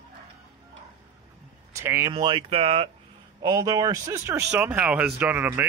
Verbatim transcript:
tame like that. Although our sister somehow has done an amazing